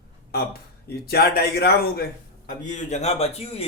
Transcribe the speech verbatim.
अब ये चार डायग्राम हो गए। अब ये जो जगह बची हुई है